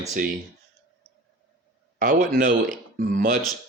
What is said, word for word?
See, I wouldn't know much